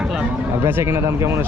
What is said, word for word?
বেচা কিনা দাম কেমন